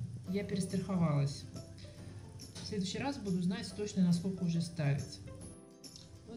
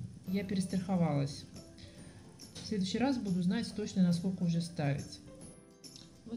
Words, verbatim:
я перестраховалась. В следующий раз буду знать точно, насколько уже ставить.